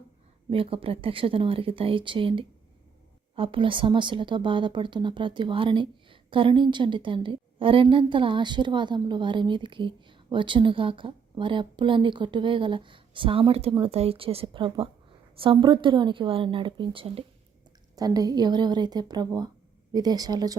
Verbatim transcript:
మీ యొక్క ప్రత్యక్షతను వారికి దయచేయండి. అప్పుల సమస్యలతో బాధపడుతున్న ప్రతి వారిని కరుణించండి తండ్రి. రెండంతల ఆశీర్వాదములు వారి మీదికి వచ్చునుగాక. వారి అప్పులన్నీ కొట్టివేయగల సామర్థ్యమును దయచేసి ప్రభువా సమృద్ధిలోనికి వారిని నడిపించండి తండ్రి. ఎవరెవరైతే ప్రభువా విదేశాల్లో